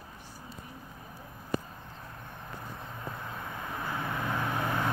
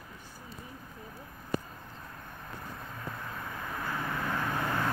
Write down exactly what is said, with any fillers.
(no speech)